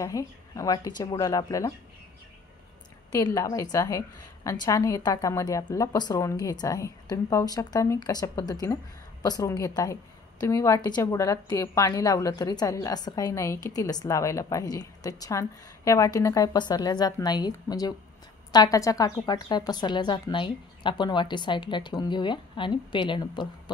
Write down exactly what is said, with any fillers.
आहे वाटीच्या बुडाला आपल्याला तेल लावायचं आहे आणि छान हे ताटामध्ये आपल्याला पसरवून घ्यायचं आहे। तुम्ही पाहू शकता मी कशा पद्धतीने पसरवून घेत आहे। तुम्ही वाटीच्या बुडाला ते पाणी लावलं तरी चालेल, असं काही नाही की तेलच लावायला पाहिजे। तर छान या वाटीने काय पसरल्या जात नाही, म्हणजे ताटाच्या काठोकाठ काय पसरल्या जात नाही। आपण वाटी साईडला ठेवून घेऊया आणि पेल्यानं